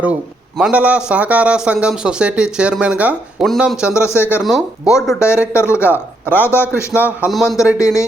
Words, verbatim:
మండల సహకార సంఘం సొసైటీ చైర్మన్గా ఉన్నం చంద్రశేఖర్ను, బోర్డు డైరెక్టర్లుగా రాధాకృష్ణ, హనుమంతరెడ్డిని,